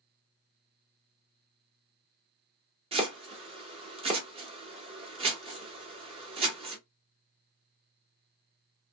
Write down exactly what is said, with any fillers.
(no speech)